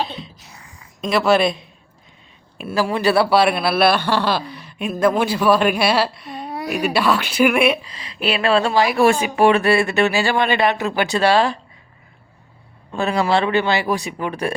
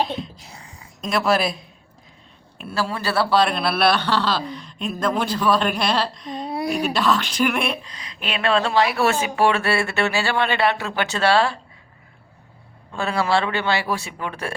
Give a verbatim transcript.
இங்கே பாரு, இந்த மூஞ்சை தான் பாருங்கள் நல்லா, இந்த மூஞ்சை பாருங்கள். இது டாக்டரு என்னை வந்து மயக்க ஊசி போடுது. இது நிஜமாலே டாக்டருக்கு படிச்சுதா பாருங்க, மறுபடியும் மயக்க ஊசி போடுது.